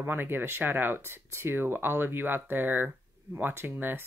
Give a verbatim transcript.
I want to give a shout out to all of you out there watching this